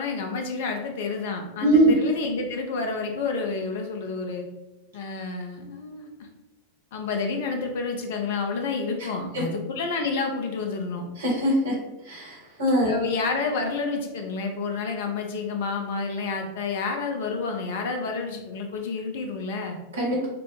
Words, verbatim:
எங்க அம்மாச்சி வீடு அடுத்த தெரு தான். அந்த ம். தெருவுலருந்து எங்க தெருக்கு வர வரைக்கும் ஒரு எவ்வளோ சொல்றது? ஒரு அ ஐம்பது அடி நடந்திருப்பேன்னு வச்சுக்கோங்களேன். அவ்வளோதான் இருக்கும். அதுக்குள்ள நான் நிலாவ கூட்டிட்டு வந்துரணும். அ அ. யாராவது வரலன்னு வச்சுக்கோங்களேன். இப்போ ஒரு நாள் எங்க அம்மாச்சி, எங்க மாமா, இல்ல என் அத்தை யாராவது வருவாங்க. யாராவது வரலன்னு வச்சுக்கோங்களேன், கொஞ்சம் இருட்டிரும்ல. கண்டிப்பா.